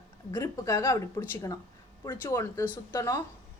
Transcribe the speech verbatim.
கிரிப்புக்காக அப்படி பிடிச்சிக்கணும். பிடிச்சி ஒன்று சுற்றணும்.